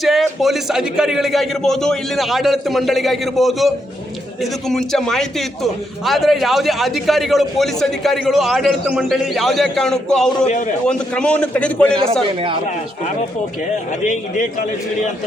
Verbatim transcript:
Police ಅಧಿಕಾರಿಗಳಿಗಾಗಿರ್ಬೋದು, ಇಲ್ಲಿನ ಆಡಳಿತ ಮಂಡಳಿಗಾಗಿರ್ಬೋದು ಇದಕ್ಕೂ ಮುಂಚೆ ಮಾಹಿತಿ ಇತ್ತು. ಆದರೆ ಯಾವುದೇ ಅಧಿಕಾರಿಗಳು, ಪೊಲೀಸ್ ಅಧಿಕಾರಿಗಳು, ಆಡಳಿತ ಮಂಡಳಿ ಯಾವುದೇ ಕಾರಣಕ್ಕೂ ಅವರು ಒಂದು ಕ್ರಮವನ್ನು ತೆಗೆದುಕೊಳ್ಳಿಲ್ಲ ಸರ್. ಆರೋಪ ಓಕೆ, ಅದೇ ಇದೇ ಕಾಲೇಜ್